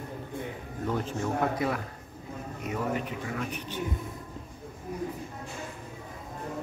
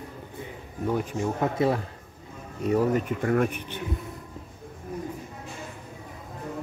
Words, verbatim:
Noć me uhvatila i ovdje ću prenoćiti.